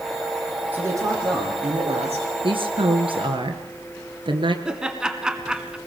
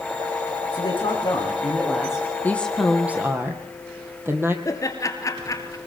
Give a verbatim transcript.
So they talked on, and at last. These poems are the night.